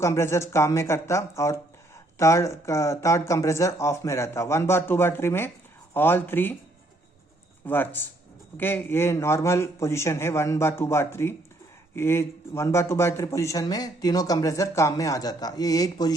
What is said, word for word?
Compressor काम में करता और थर्ड थर्ड कंप्रेसर ऑफ में रहता। One bar to bar three में ऑल थ्री वर्क्स। ओके, ये नॉर्मल पोजीशन है one bar to bar three. ये one bar to bar three position में तीनों कंप्रेसर काम में आ जाता। ये एक पोजीशन